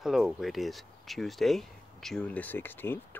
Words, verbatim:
Hello, it is Tuesday, June the sixteenth,